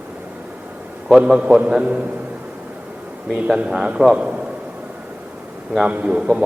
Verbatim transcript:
คนบางคนนั้นมีตัณหาครอบงำอยู่ก็